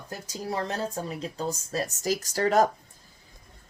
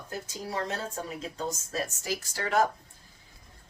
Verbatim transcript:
fifteen more minutes. I'm going to get those that steak stirred up.